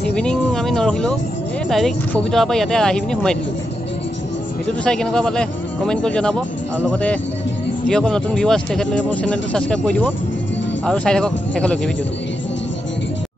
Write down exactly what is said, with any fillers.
evening আমি নৰখিলোঁ এই direct পবিতৰাৰ পৰা ইয়াতে আহি পিনি সোমাই দিলোঁ ভিডিঅ'টো চাই কেনেকুৱা পালে কমেণ্ট কৰি জনাব আৰু লগতে যিসকল নতুন ভিউৱাৰ্ছ তেখেতলোকে মোৰ চেনেলটো ছাবস্ক্ৰাইব কৰি দিব আৰু চাই থাকক শেষলৈকে ভিডিঅ'টো